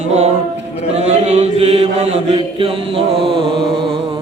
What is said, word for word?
ജീവൻ ഉദിക്കുന്നു.